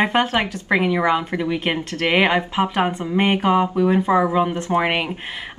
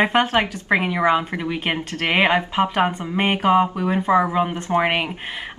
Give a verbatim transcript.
I felt like just bringing you around for the weekend today. I've popped on some makeup. We went for a run this morning